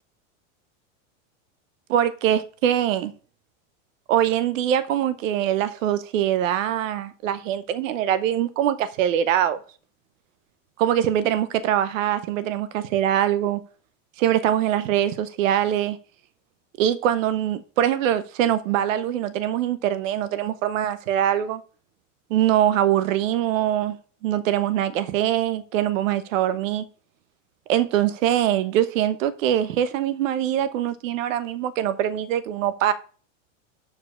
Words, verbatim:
Porque es que hoy en día como que la sociedad, la gente en general vivimos como que acelerados. Como que siempre tenemos que trabajar, siempre tenemos que hacer algo, siempre estamos en las redes sociales. Y cuando, n por ejemplo, se nos va la luz y no tenemos internet, no tenemos forma de hacer algo, nos aburrimos, no tenemos nada que hacer, que nos vamos a echar a dormir. Entonces, yo siento que es esa misma vida que uno tiene ahora mismo que no permite que uno pa